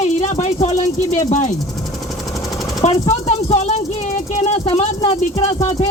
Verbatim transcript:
હીરાભાઈ સોલંકી બે ભાઈ, પરસોત્તમ સોલંકી એક એના સમાજના દીકરા સાથે